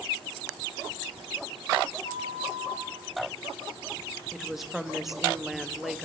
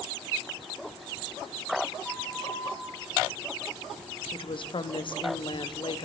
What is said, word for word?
It was from this inland lake